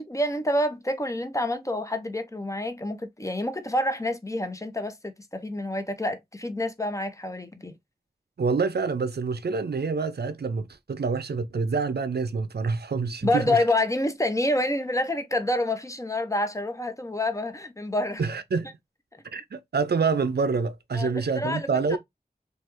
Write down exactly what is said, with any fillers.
بيها ان انت بقى بتاكل اللي انت عملته او حد بياكله معاك، ممكن يعني ممكن تفرح ناس بيها، مش انت بس تستفيد من هوايتك، لا تفيد ناس بقى معاك حواليك بيها. والله فعلا، بس المشكله ان هي بقى ساعات لما بتطلع وحشه فانت بتزعل بقى الناس، ما بتفرحهمش دي برضه هيبقوا المشكله. قاعدين مستنيين وين في الاخر يتقدروا، ما فيش النهارده عشان روحوا هاتوا بقى ب- من بره. هاتوا بقى من بره بقى اه عشان مش الاختراع اللي اعتمدتوا كنت عليا.